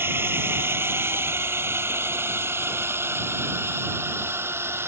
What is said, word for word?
(no speech)